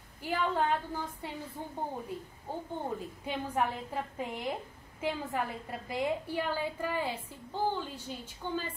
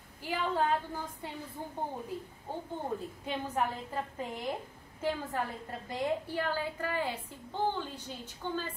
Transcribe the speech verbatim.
E ao lado nós temos um bule. O bule, temos a letra P, temos a letra B e a letra S. Bule, gente, começa